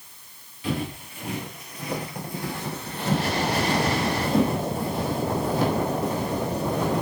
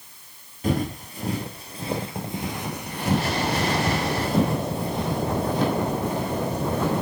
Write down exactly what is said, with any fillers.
(no speech)